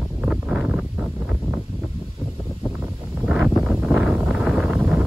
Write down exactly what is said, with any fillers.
(no speech)